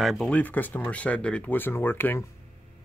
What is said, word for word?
I believe customer said that it wasn't working.